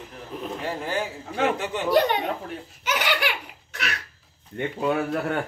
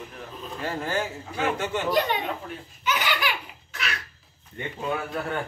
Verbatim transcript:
Eh, nek, tukur. Lihat orang dah.